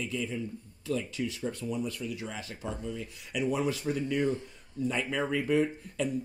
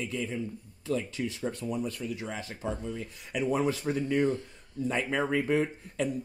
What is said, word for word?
They gave him like two scripts, and one was for the Jurassic Park movie, and one was for the new Nightmare reboot, and